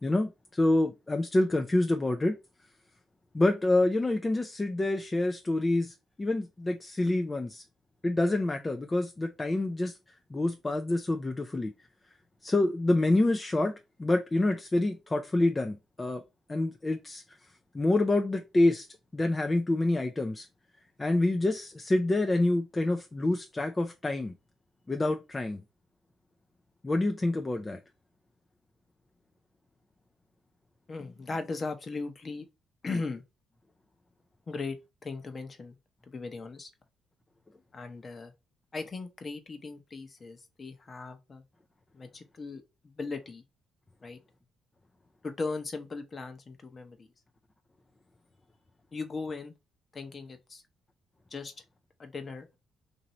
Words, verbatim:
you know. So I'm still confused about it. But uh, you know, you can just sit there, share stories, even like silly ones. It doesn't matter because the time just goes past this so beautifully. So the menu is short, but you know, it's very thoughtfully done, uh, and it's more about the taste than having too many items. And we just sit there and you kind of lose track of time without trying. What do you think about that? Mm, that is absolutely great thing to mention, to be very honest. And uh, I think great eating places they have a magical ability, right, to turn simple plans into memories. You go in thinking it's just a dinner,